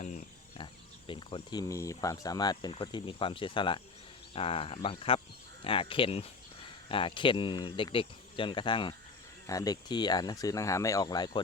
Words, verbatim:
นะเป็นคนที่มีความสามารถเป็นคนที่มีความเสียสละบังคับเข็นเข็นเด็กๆจนกระทั่งเด็กที่อ่านหนังสือหนังหาไม่ออกหลายคน